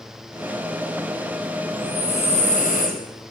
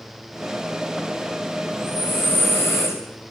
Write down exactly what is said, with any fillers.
(no speech)